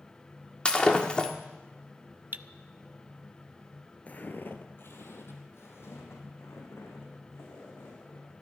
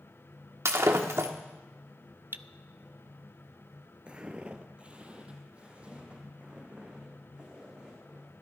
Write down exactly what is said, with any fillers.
(no speech)